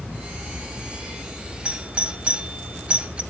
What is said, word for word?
(no speech)